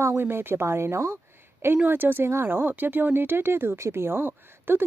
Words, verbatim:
ပါဝင်မဲ့ဖြစ်ပါတယ်နော်အိမ်တော်ကျော်စင်ကတော့ပျော်ပျော်နေတဲ့တဲ့သူဖြစ်ပြီးတော့သူ